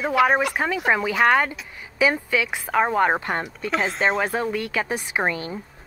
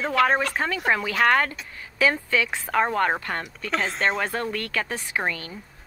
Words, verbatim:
the water was coming from. We had them fix our water pump because there was a leak at the screen.